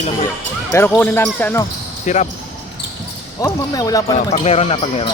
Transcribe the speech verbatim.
Pero kunin namin sa ano, sirap. Oh, mamaya wala pa oh, naman. Pag meron na, pag meron.